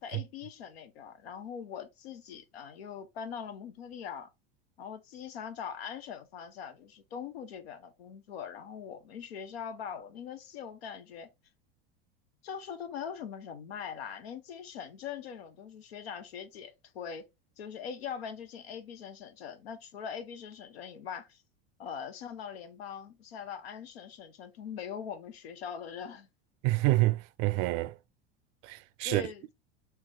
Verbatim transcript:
在 A B 省那边儿，然后我自己呢又搬到了蒙特利尔，然后我自己想找安省方向，就是东部这边的工作。然后我们学校吧，我那个系我感觉教授都没有什么人脉啦，连进省政这种都是学长学姐推，就是 A， 要不然就进 A B 省省政。那除了 A B 省省政以外，呃，上到联邦，下到安省省城都没有我们学校的人。嗯哼，是。对，